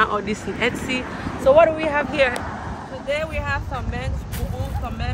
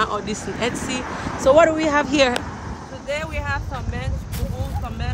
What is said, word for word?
All this in Etsy. So what do we have here? Today we have some men's boo-boo, some men's